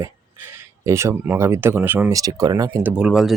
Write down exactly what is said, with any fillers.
এইসব মহাবিদ্যা কোনো সময় মিস্টেক করে না, কিন্তু ভুলভাল